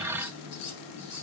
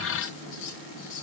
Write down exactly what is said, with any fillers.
(no speech)